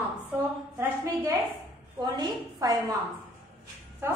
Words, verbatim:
So Rashmi gets only five marks.